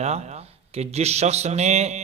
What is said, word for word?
कि जिस शख्स ने